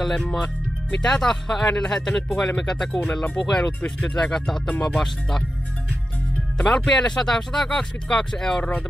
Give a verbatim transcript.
Mitä tahansa ääni lähettänyt puhelimen kautta kuunnellaan, puhelut pystytään kautta ottamaan vastaan. Tämä on pienelle sata kaksikymmentäkaksi euroa.